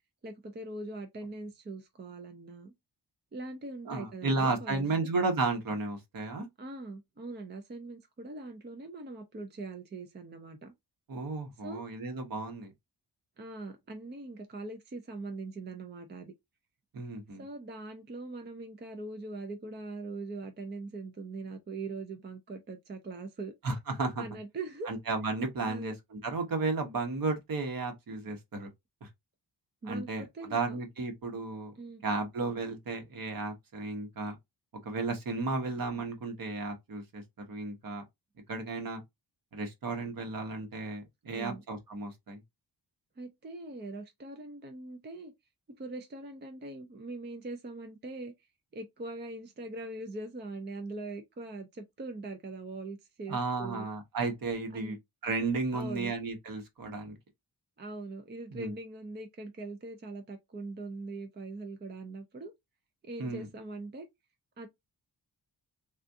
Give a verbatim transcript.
లేకపోతే రోజు అటెండెన్స్ చూసుకోవాలన్నా, ఆ! ఇలాంటివుంటాయి ఇలా కదండీ వాటిలో. అసైన్‌మెంట్స్ గూడా దాంట్లోనే వస్తాయా? ఆ! అవునండి. అసైన్‌మెంట్స్ కూడా దాంట్లోనే మనం అప్‌లోడ్ చేయాలి చేసన్నమాట. ఓహో! సో ఇదేదో బావుంది. ఆ! అన్నీ ఇంకా కాలేజ్‌కి సంబంధించిందన్నమాట అది. హుహు. సో, దాంట్లో మనం ఇంకా రోజు అది కూడా రోజు అటెండెన్స్ ఎంతుంది నాకు, ఈరోజు బంక్ కొట్టొచ్చా క్లాసు అన్నట్టు అంటే అవన్నీ ఆ! ప్లాన్ జేసుకుంటారు. ఒకవేళ బంక్ గొడితే ఏ యాప్స్ యూజ్ జేస్తారు? బంక్ అంటే కొడితే నేను ఉదాహరణకి ఇప్పుడు హ్మ్. క్యాబ్‌లో వెళ్తే ఏ యాప్స్, ఇంకా ఒకవేళ సినిమా వెళ్దామనుకుంటే ఏ యాప్స్ యూజ్ చేస్తారు? ఇంకా ఎక్కడికైనా రెస్టారెంట్ వెళ్ళాలంటే ఏ ఆ! యాప్స్ అవసరమొస్తాయి? అయితే రెస్టారెంట్ అంటే, ఇప్పుడు రెస్టారెంట్ అంటే మేమేం చేసామంటే, ఎక్కువగా ఇన్‌స్టాగ్రామ్ యూజ్ చేస్తామండి. అందులో ఎక్కువ చెప్తూ ఉంటారు కదా! వోల్స్ చేస్తూ ఆహా! అయితే ఇది అన్ ట్రెండింగ్ ఉంది అవును. అని తెలుసుకోవడానికి. అవును. ఇది హ్మ్. ట్రెండింగ్ ఉంది. ఇక్కడికెళ్తే చాలా తక్కువుంటుంది పైసలు కూడా అన్నప్పుడు ఏం హ్మ్. చేస్తామంటే అద్